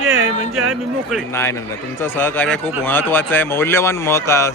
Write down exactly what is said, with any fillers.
म्हणजे आम्ही मोकळे नाही नाही तुमचं सहकार्य खूप महत्वाचं आहे, मौल्यवान मत